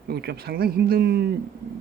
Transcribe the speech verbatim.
이거 좀 상당히 힘든